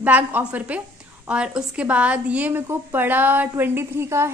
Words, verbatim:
Bag offer पे। और उसके बाद ये मेरे को पड़ा ट्वेंटी थ्री का